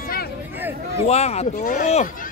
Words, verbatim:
Buang atuh.